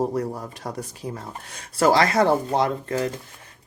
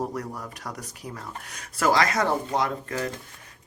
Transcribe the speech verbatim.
absolutely loved how this came out. So I had a lot of good